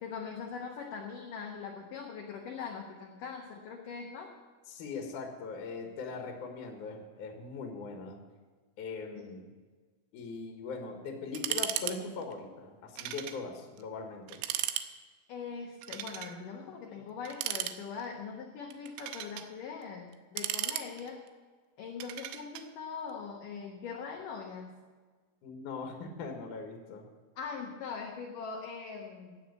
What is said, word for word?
que comienza a hacer anfetaminas y la cuestión, porque creo que le diagnostican cáncer, creo que es, ¿no? Sí, exacto, eh, te la recomiendo, es, es muy buena. Em, y bueno, de películas, ¿cuál es tu favorita? Así de todas, globalmente. Este, bueno, digamos como que tengo varios, pero te voy a- no sé si has visto, pero así de, de comedia, eh, no sé si has visto eh, Guerra de Novias. No, no la he visto. Ay, sabes, tipo, em,